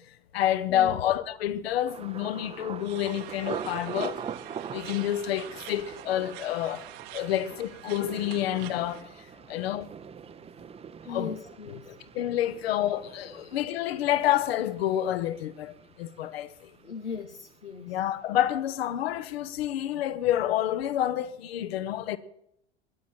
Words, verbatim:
And uh, Yes. on the winters, no need to do any kind of hard work. We can just like sit, uh, uh, like sit cozily and uh, you know uh, Yes. Yes. we can like uh, we can like let ourselves go a little bit, is what I say. Yes. Yes. Yeah, but in the summer, if you see, like we are always on the heat, you know, like